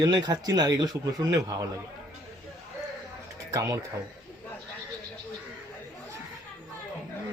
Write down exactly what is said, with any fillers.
জন্যই খাচ্ছি না, এগুলো শুকনো শুকনো ভালো লাগে। কামড় খাও।